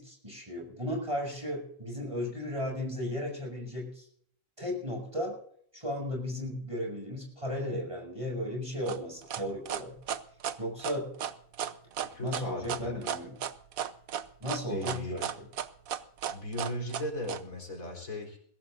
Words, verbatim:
işliyor. Buna karşı bizim özgür irademize yer açabilecek tek nokta şu anda bizim görebildiğimiz paralel evren diye böyle bir şey olması teorik olarak. Yoksa nasıl olacak ben de bilmiyorum. Nasıl olacak? Biyolojide de mesela şey